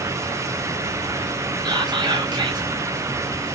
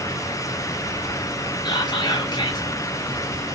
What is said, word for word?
Laat maar lopen.